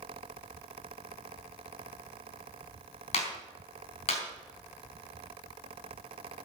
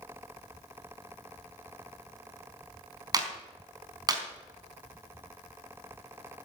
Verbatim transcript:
(no speech)